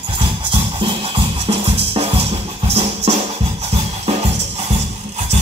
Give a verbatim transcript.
(no speech)